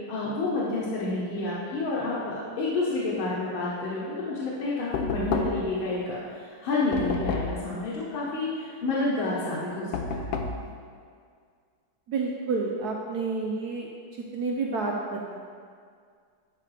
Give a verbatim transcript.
अ, वो मध्यस्थ रहेगी आपकी और आप एक-दूसरे के बारे में बात कर रहे होगे, तो मुझे लगता है काफ़ी बढ़िया तरीके का एक हल निकल के आएगा सामने, जो काफ़ी मददगार साबित हो सकता है। बिल्कुल, आपने ये जितनी भी बात करी